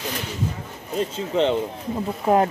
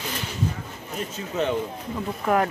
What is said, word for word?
e cinque euro. Avocado.